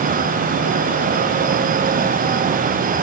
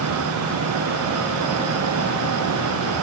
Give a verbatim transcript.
(no speech)